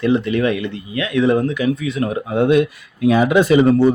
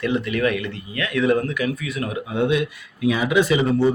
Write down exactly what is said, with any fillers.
தெல்ல தெளிவாக எழுதிக்கிங்க. இதில் வந்து கன்ஃபியூஷன் வரும். அதாவது நீங்கள் அட்ரஸ் எழுதும்போது